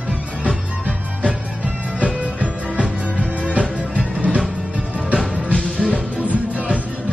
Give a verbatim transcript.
(no speech)